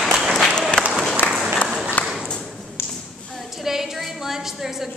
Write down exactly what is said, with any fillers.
Uh, today during lunch, there's a